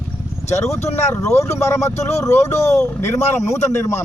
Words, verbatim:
జరుగుతున్న రోడ్డు మరమ్మతులు, రోడ్డు నిర్మాణం, నూతన నిర్మాణం